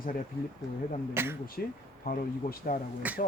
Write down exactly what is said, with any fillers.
이스라엘 필리포 해당되는 곳이 바로 이곳이다라고 해서